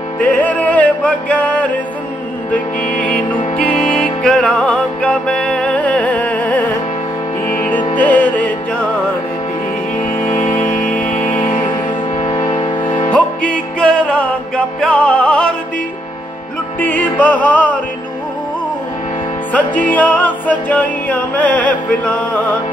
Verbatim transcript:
तेरे बगैर जिंदगी नू की करांगा मैं, पीड़ तेरे जान दी हो की करांगा प्यार दी लुटी बहार नू सजियां सजाइयां महफिलां।